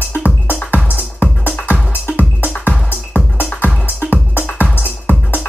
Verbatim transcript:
(no speech)